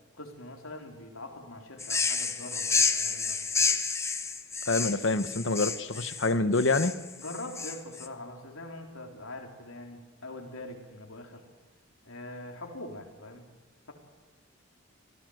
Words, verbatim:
قسم مثلا بيتعاقد مع شركه او حاجه تدرب العيال ده وكده. ايوه انا فاهم، بس انت ما جربتش تخش في حاجه من دول يعني؟ جربت يا اسطى بصراحه، بس زي ما انت عارف كده يعني، اول دارج من ابو اخر. آه، حكومه يعني، فاهم.